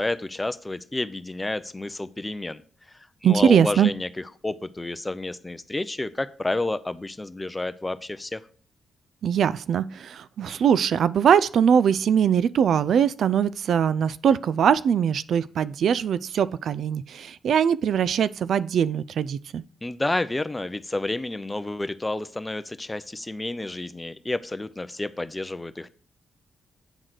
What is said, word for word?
помогает участвовать и объединяют смысл перемен. Ну а Интересно. уважение к их опыту и совместные встречи, как правило, обычно сближают вообще всех. Ясно. Слушай, а бывает, что новые семейные ритуалы становятся настолько важными, что их поддерживает все поколение, и они превращаются в отдельную традицию. Да, верно, ведь со временем новые ритуалы становятся частью семейной жизни, и абсолютно все поддерживают их